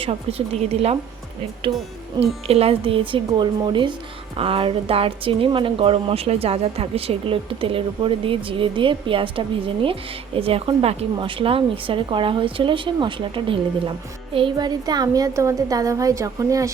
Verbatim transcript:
সব কিছু দিয়ে দিলাম, একটু এলাচ দিয়েছি, গোলমরিচ আর দারচিনি, মানে গরম মশলায় যা যা থাকে সেগুলো একটু তেলের উপরে দিয়ে জিরে দিয়ে পেঁয়াজটা ভেজে নিয়ে এই যে এখন বাকি মশলা মিক্সারে করা হয়েছিল সেই মশলাটা ঢেলে দিলাম। এই বাড়িতে আমি আর তোমাদের দাদাভাই যখনই আসি